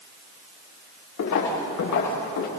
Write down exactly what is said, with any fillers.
(no speech)